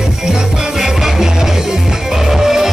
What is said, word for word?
(no speech)